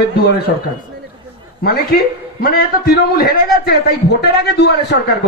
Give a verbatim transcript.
দুয়ারে সরকার মানে কি, মানে এত তৃণমূল হেরে গেছে তাই ভোটের আগে দুয়ারে সরকার।